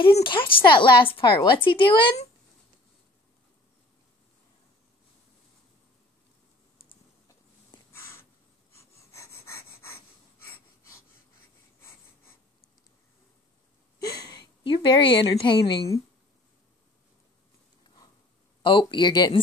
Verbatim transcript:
I didn't catch that last part. What's he doing? You're very entertaining. Oh, you're getting